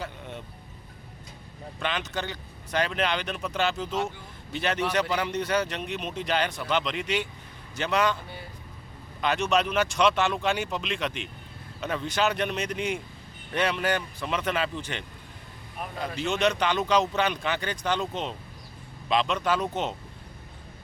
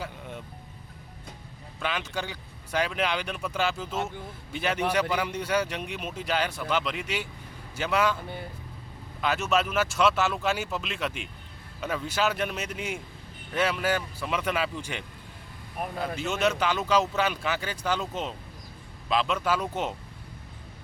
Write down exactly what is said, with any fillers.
પ્રાંત કલેક્ટર સાહેબને આવેદનપત્ર આપ્યું હતું. બીજા દિવસે પરમ દિવસે જંગી મોટી જાહેર સભા ભરી હતી, જેમાં આજુબાજુના છ તાલુકાની પબ્લિક હતી અને વિશાળ જનમેદની એ અમને સમર્થન આપ્યું છે. દિયોદર તાલુકા ઉપરાંત કાંકરેજ તાલુકો, બાબર તાલુકો,